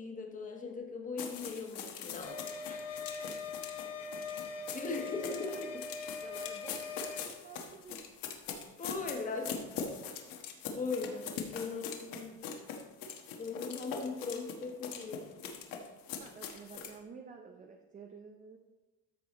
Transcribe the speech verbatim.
E toda a gente acabou e saiu no final. Oi, graças. Oi. Eu não estava muito pronto para fazer. Ah, mas vai ter a umidade, agora é ter.